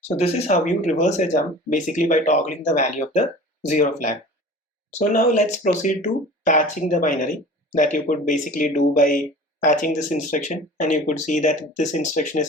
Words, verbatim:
So this is how you reverse a jump, basically by toggling the value of the zero flag. So now let's proceed to patching the binary that you could basically do by patching this instruction, and you could see that this instruction is